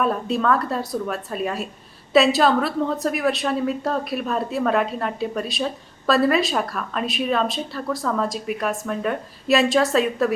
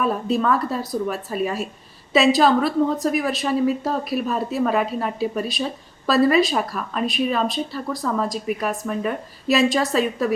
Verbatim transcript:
दिमागदार सुरुवात झाली आहे। त्यांच्या अमृत महोत्सवी वर्षानिमित्त अखिल भारतीय मराठी नाट्य परिषद पनवेल शाखा आणि श्री रामशेठ ठाकूर सामाजिक विकास मंडळ यांच्या संयुक्त